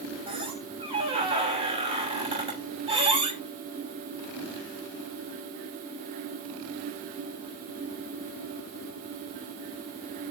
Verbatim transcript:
(no speech)